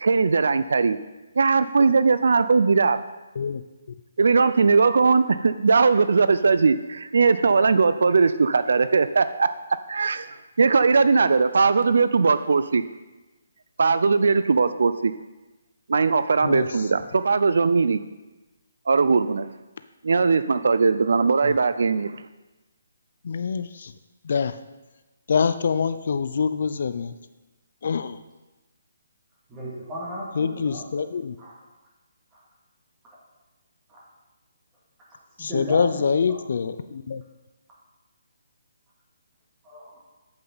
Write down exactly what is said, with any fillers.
خیلی زرنگتری. یه حرفایی زدی اصلا حرفای بی‌ربط. ببین رامتی نگاه کن دهو گذاشتاشی این احتمالاً گادفادرش تو خطره. یه کاری ایرادی نداره. فرزادو بیار تو بازپرسی. فرزادو بیاری تو بازپرسی. من این آفرم بهتون میدم. تو فرزاد جا میری. آره قربونت. نیاز نیست من تارگت بزنم. برای بقیه میری. مرسی. ده. ده تومان که حضور بزنید. خیلی استدی. صدا ضعیفه.